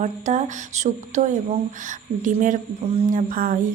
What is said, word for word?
ভর্তা, শুক্তো এবং ডিমের ভাই